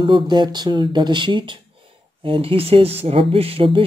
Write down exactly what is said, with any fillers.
download that uh, data sheet, and he says rubbish, rubbish.